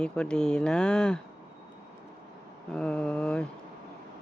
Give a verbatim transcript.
นี่ก็ดีนะเออ